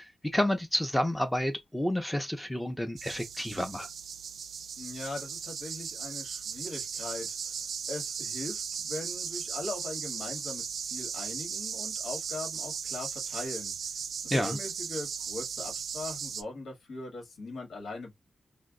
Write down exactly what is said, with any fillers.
Wie kann man die Zusammenarbeit ohne feste Führung denn effektiver machen? Ja, das ist tatsächlich eine Schwierigkeit. Es hilft, wenn sich alle auf ein gemeinsames Ziel einigen und Aufgaben auch klar verteilen. Ja, Regelmäßige, kurze Absprachen sorgen dafür, dass niemand alleine